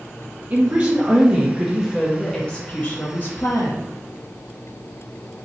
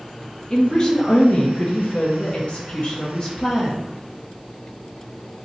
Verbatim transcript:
In Britain only could he further the execution of his plan.